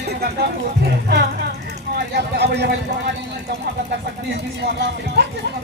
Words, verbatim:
Apa yang macam ni, kamu akan tak sakit di sini orang.